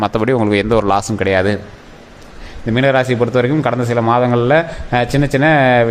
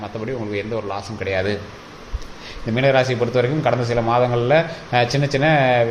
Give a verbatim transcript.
மற்றபடி உங்களுக்கு எந்த ஒரு லாஸும் கிடையாது. இந்த மீனராசியை பொறுத்த வரைக்கும் கடந்த சில மாதங்களில் சின்ன சின்ன